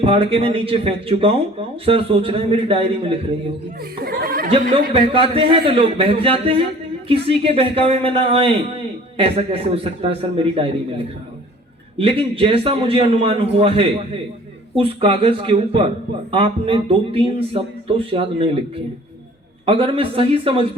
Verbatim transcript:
फाड़ के मैं नीचे फेंक चुका हूँ। सर सोच रहे हैं मेरी डायरी में लिख रही होगी। जब लोग बहकाते हैं तो लोग बहक जाते हैं, किसी के बहकावे में ना आए। ऐसा कैसे हो सकता है? सर मेरी डायरी में लिख रहा हूँ। लेकिन जैसा मुझे अनुमान हुआ है उस कागज के ऊपर आपने दो तीन शब्द तो शायद नहीं लिखे। अगर मैं सही समझ